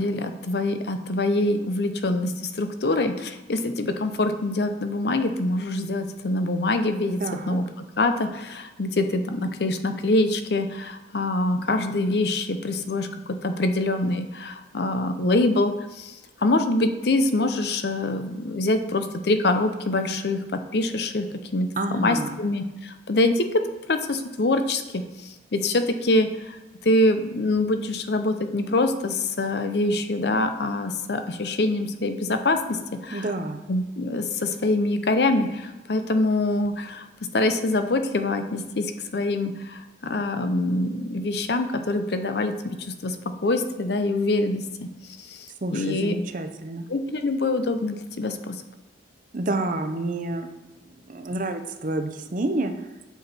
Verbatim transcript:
от твоей, от твоей увлеченности структурой. Если тебе комфортно делать на бумаге, ты можешь сделать это на бумаге в виде Да. цветного плаката, где ты там наклеишь наклеечки, а, каждой вещи присвоишь какой-то определенный а, лейбл. А может быть, ты сможешь э, взять просто три коробки больших, подпишешь их какими-то Ага. фломастерами. Подойди к этому процессу творчески. Ведь все-таки ты м, будешь работать не просто с э, вещью, да, а с ощущением своей безопасности, Да. э, со своими якорями. Поэтому постарайся заботливо отнестись к своим ам, вещам, которые придавали тебе чувство спокойствия, да, и уверенности. Слушай, И замечательно. выбери любой удобный для тебя способ. Да, мне нравится твое объяснение.